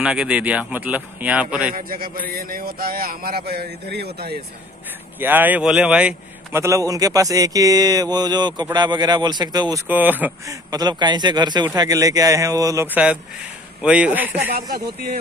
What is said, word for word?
बना के दे दिया, मतलब यहाँ पर हर जगह पर ये नहीं होता है, हमारा इधर ही होता है। क्या ये बोले भाई, मतलब उनके पास एक ही वो जो कपड़ा वगैरह बोल सकते हो उसको मतलब कहीं से घर से उठा के लेके आए हैं वो लोग, शायद वही बाप का धोती है।